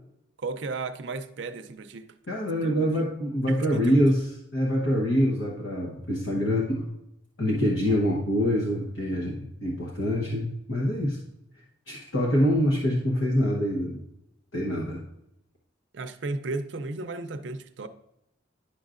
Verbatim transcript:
Qual que é a que mais pede, assim, pra ti? Cara, Teu agora vai, vai tipo de para conteúdo. Reels, é, vai para Reels, vai para o Instagram, LinkedIn, alguma coisa, que é é importante. Mas é isso. TikTok, eu não acho que a gente não fez nada ainda. Tem nada. Acho que pra empresa, principalmente, não vale muito a pena o TikTok.